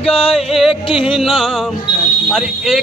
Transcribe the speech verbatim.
एक ही नाम, अरे एक